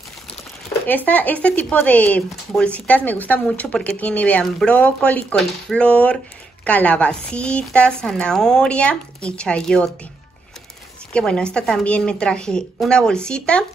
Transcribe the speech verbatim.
Esta, este tipo de bolsitas me gusta mucho porque tiene, vean, brócoli, coliflor, calabacita, zanahoria y chayote. Así que bueno, esta también me traje una bolsita.